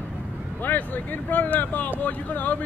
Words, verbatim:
Wesley, get in front of that ball, boy. You're going to